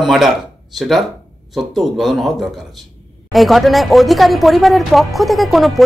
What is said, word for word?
Murder সেটার সত্য উদ্বোধন হওয়ার দরকার আছে। এই ঘটনায় অধিকারী পরিবারের পক্ষ থেকে কোনো